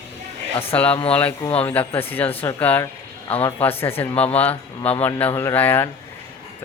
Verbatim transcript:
আসসালামু আলাইকুম, আমি ডাক্তার সিজান সরকার। আমার পাশে আছেন মামা, মামার নাম হলো রায়হান। তো